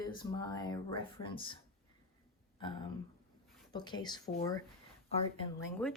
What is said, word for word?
This is my reference um, bookcase for art and language.